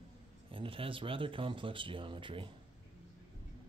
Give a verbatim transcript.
and it has rather complex geometry.